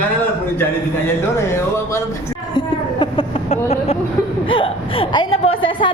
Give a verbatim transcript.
Ano, kung Jollibee kanya doon eh. Ay, naboses.